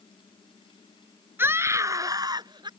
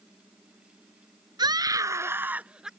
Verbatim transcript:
(no speech)